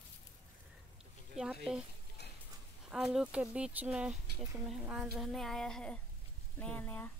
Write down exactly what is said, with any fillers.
यहाँ पे आलू के बीच में एक मेहमान रहने आया है नया नया।